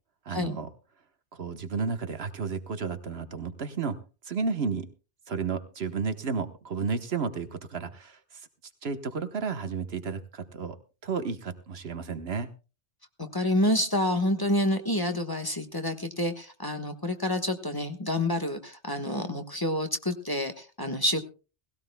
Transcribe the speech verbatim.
あはい。の、こう自分の中で、あ、今日絶好調だったなと思った日の次の日に、それのじゅうぶんのいちでもごぶんのいちでもということから、すちっちゃいところから始めていただくかとといいかもしれませんね。わかりました。本当にあの、いいアドバイスいただけて、あの、これからちょっとね、頑張る、あの、目標を作って、あの、しゅ